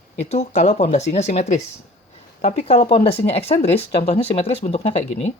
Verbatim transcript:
Itu kalau pondasinya simetris. Tapi kalau pondasinya eksentris, contohnya simetris bentuknya kayak gini,